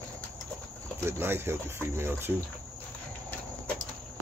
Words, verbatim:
Good, nice, healthy female too.